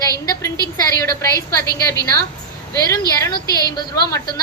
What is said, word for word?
இந்த பிரிண்டிங் சாரியோட பிரைஸ் பாத்தீங்க அப்படின்னா வெறும் இருநூத்தி ஐம்பது ரூபா மட்டும்தான்.